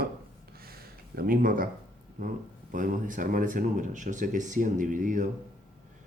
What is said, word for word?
Lo mismo acá, ¿no? Podemos desarmar ese número. Yo sé que cien dividido